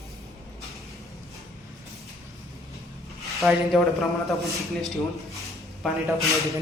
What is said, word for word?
पाहिजे तेवढ्या प्रमाणात आपण थिकनेस ठेवून पाणी टाकून या ठिकाणी